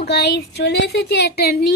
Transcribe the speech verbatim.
guys চলে এসেছে একটা